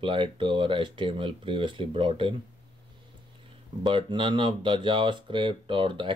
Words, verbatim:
applied to our H T M L previously brought in, but none of the JavaScript or the